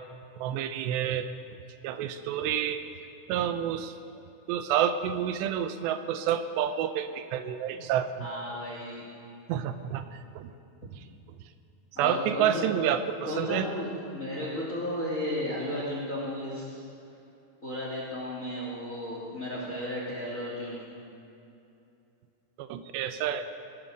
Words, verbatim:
Comedy है या फिर स्टोरी, तो उस जो साउथ की मूवीज़ है ना उसमें आपको सब कॉम्बो पैक दिखाई देगा एक साथ। हाँ भाई। साउथ की कौन सी मूवी आपको कौन पसंद सा है? मेरे को तो ये अल्लू अर्जुन का मूवीज पूरा देखता हूँ मैं, वो मेरा फेवरेट है अल्लू अर्जुन। ओके, ऐसा है।